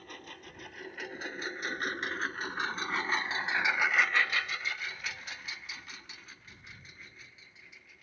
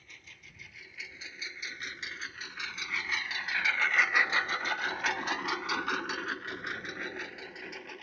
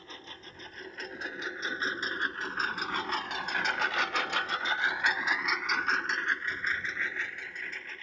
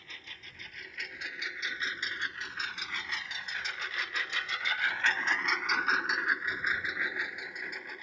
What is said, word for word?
(no speech)